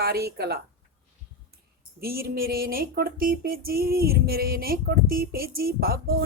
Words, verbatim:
ਸਾਰੀ ਕਲਾ। ਵੀਰ ਮੇਰੇ ਨੇ ਕੁੜਤੀ ਭੇਜੀ, ਵੀਰ ਮੇਰੇ ਨੇ ਕੁੜਤੀ ਭੇਜੀ, ਬਾਬੋ